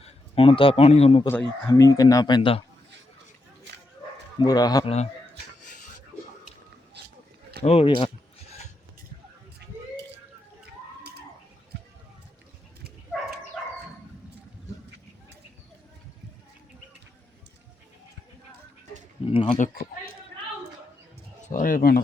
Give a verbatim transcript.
ਹੁਣ ਤਾਂ ਪਾਣੀ ਤੁਹਾਨੂੰ ਪਤਾ ਜੀ ਮੀਂਹ ਕਿੰਨਾ ਪੈਂਦਾ, ਬੁਰਾ ਹਾਲ ਆ। ਉਹ ਯਾਰ ਨਾ ਦੇਖੋ ਸਾਰੇ ਪਿੰਡ